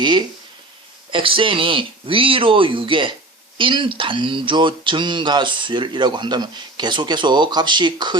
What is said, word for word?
엑스엔이 위로 유계 인 단조 증가수열이라고 한다면 계속 계속 값이 크